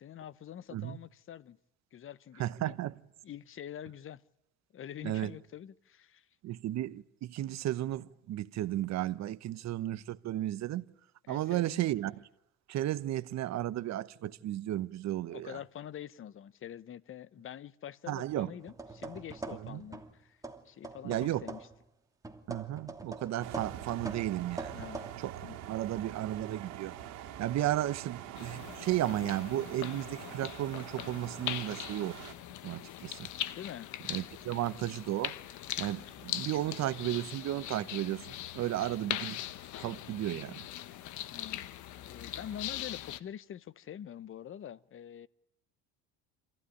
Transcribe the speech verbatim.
Senin hafızanı satın Hı-hı. almak isterdim. Güzel çünkü ilk şeyler güzel. Öyle bir imkan evet. yok tabii de. İşte bir ikinci sezonu bitirdim galiba. İkinci sezonun üç dört bölümü izledim. Ama evet, böyle şey yani çerez niyetine arada bir açıp açıp izliyorum. Güzel oluyor. O yani. kadar fanı değilsin o zaman. Çerez niyetine. Ben ilk başta ha, fanıydım. Şimdi geçti o fanlığı. Şey falan ya yok. Sevmiştim. Hı-hı. O kadar fa- fanı değilim yani. Çok arada bir aralara gidiyor. Ya bir ara işte şey ama yani bu elimizdeki platformların çok olmasının da şeyi o açıkçası. Değil mi? Evet, avantajı da o. Yani bir onu takip ediyorsun, bir onu takip ediyorsun. Öyle arada bir gidip kalıp gidiyor yani. Ben normalde öyle popüler işleri çok sevmiyorum bu arada da. Ee,